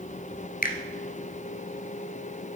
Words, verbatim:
(no speech)